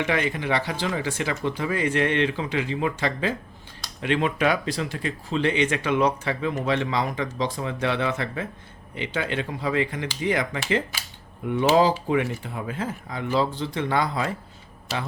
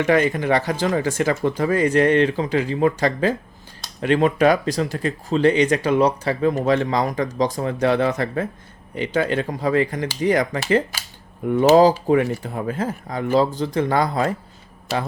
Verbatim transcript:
মোবাইলটা এখানে রাখার জন্য এটা সেট আপ করতে হবে। এই যে এরকম একটা রিমোট থাকবে, রিমোটটা পিছন থেকে খুলে এই যে একটা লক থাকবে, মোবাইলে মাউন্টার বক্সের মধ্যে দেওয়া দেওয়া থাকবে, এটা এরকমভাবে এখানে দিয়ে আপনাকে লক করে নিতে হবে। হ্যাঁ, আর লক যদি না হয়